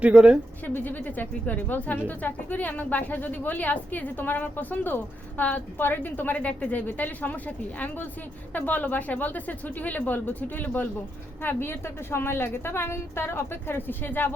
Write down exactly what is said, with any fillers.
চাকরি করে? সে বিজেপিতে চাকরি করে। বলছে আমি তো চাকরি করি, আমি বাসায় যদি বলি আজকে যে তোমার আমার পছন্দ, পরের দিন তোমারে দেখতে যাইবে, তাইলে সমস্যা কি? আমি বলছি তা বলো বাসায়। বলতেছে ছুটি হইলে বলবো, ছুটি হইলে বলবো। হ্যাঁ বিয়ের তো একটা সময় লাগে। তবে আমি তার অপেক্ষা রয়েছি, সে যা